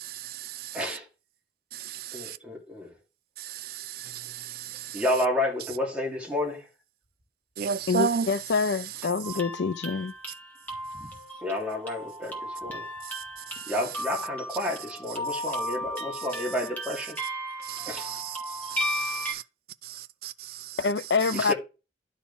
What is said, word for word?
Y'all all right with the what's name this morning? Yes, sir. Yes, sir. That was a good teaching. Y'all all right with that this morning? Y'all, y'all kind of quiet this morning. What's wrong? Everybody, what's wrong? Everybody depression? Every, everybody.